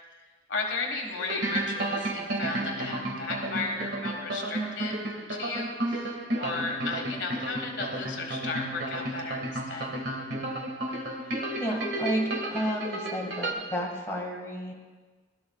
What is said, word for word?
Are there any morning rituals you found that have backfired or felt restrictive to you? Or, uh, you know, how did a looser start work out better instead? Yeah, like um you said about backfiring.